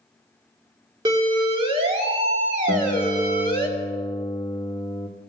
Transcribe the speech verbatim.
(no speech)